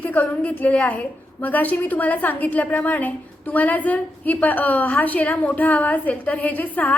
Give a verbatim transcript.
इथे करून घेतलेले आहे। मगाशी मी तुम्हाला सांगितल्याप्रमाणे तुम्हाला जर ही प हा शेला मोठा हवा असेल तर हे जे सहा